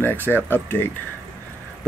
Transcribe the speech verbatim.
Next app update.